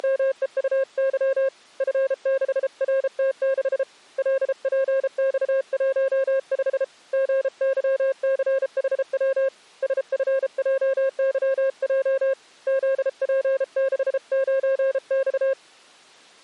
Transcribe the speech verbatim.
(no speech)